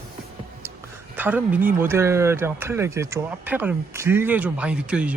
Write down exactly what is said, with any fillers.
다른 미니 모델이랑 틀리게 좀 앞에가 좀 길게 좀 많이 느껴지죠.